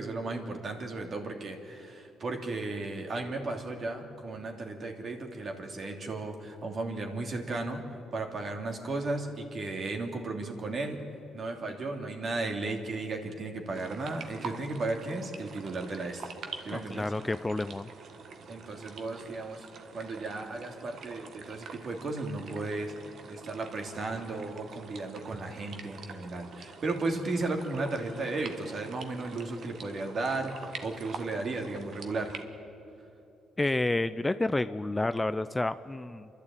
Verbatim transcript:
Eso es lo más importante, sobre todo porque, porque a mí me pasó ya con una tarjeta de crédito que la presté hecho a un familiar muy cercano para pagar unas cosas y quedé en un compromiso con él, no me falló, no hay nada de ley que diga que tiene que pagar nada. El que tiene que pagar, ¿quién es? El titular de la E S T. Ah, claro, qué problema. Entonces vos, digamos, cuando ya hagas parte de, de todo ese tipo de cosas, no puedes estarla prestando o convidando con la gente en general. Pero puedes utilizarla como una tarjeta de débito, ¿sabes más o menos el uso que le podrías dar o qué uso le darías, digamos, regular? Eh, yo diría que regular, la verdad, o sea, mmm,